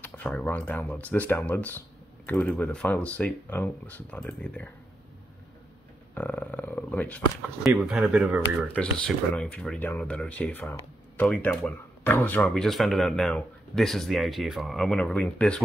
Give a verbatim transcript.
sorry, wrong downloads. This downloads. Go to where the file is saved. Oh, this is not it either. Uh, let me just find it quickly. Okay, we've had a bit of a rework. This is super annoying if you've already downloaded that O T A file. Delete that one. That was wrong. We just found it out now. This is the O T A file. I'm going to relink this